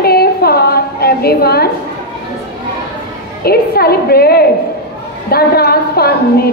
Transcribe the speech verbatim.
Day for everyone. It celebrates the transformation